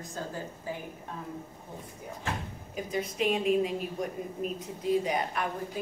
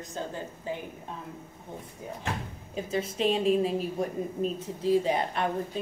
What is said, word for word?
so that they um, hold still. If they're standing, then you wouldn't need to do that. I would think